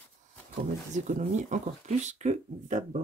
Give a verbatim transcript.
pour mettre des économies encore plus que d'abord.